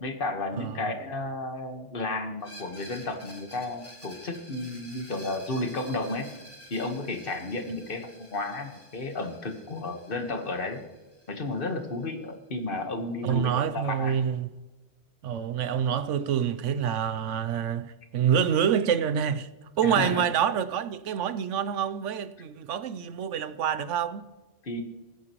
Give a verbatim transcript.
với cả là những Ờ. cái uh, làng mà của người dân tộc mà người ta tổ chức như kiểu là du lịch cộng đồng ấy, thì ông có thể trải nghiệm những cái văn hóa, cái ẩm thực của dân tộc ở đấy. Nói chung là rất là thú vị khi mà ông đi du Ông lịch ở nói Sapa. thôi. Ồ, nghe ông nói tôi tôi thấy là ngứa ngứa cái chân rồi này. Ở ngoài ngoài đó rồi có những cái món gì ngon không ông, với có cái gì mua về làm quà được không? thì